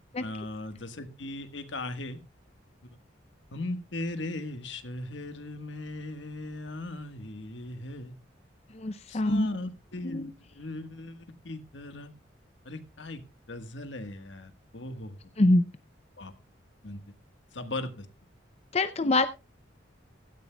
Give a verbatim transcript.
अ, नक्कीच. जसं की एक आहे, हम तेरे शहर में आए हैं मुसाफिर मुसाफिर की तरह. अरे काय गझल आहे यार! हो, हो, हो. हं, हं. वाह! म्हणजे जबरदस्त. तर तुम्हाला